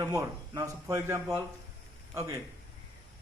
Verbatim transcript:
more. Now, so for example, okay,